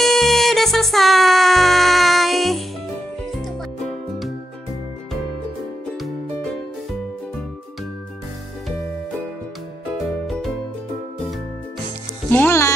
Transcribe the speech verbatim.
Udah selesai. Mulai.